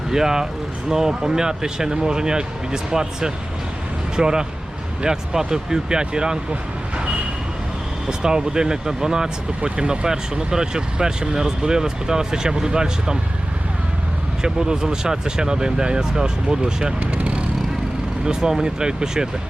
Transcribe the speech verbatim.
Я знову пом'яти, ще не можу ніяк відіспатися. Вчора ляг спати в пів п'ятій ранку. Поставив будильник на дванадцяту, потім на першу. Ну, коротше, перші мене розбудили, спиталися, чи я буду далі там, чи буду залишатися ще на один день. Я сказав, що буду ще. Одним словом, мені треба відпочити.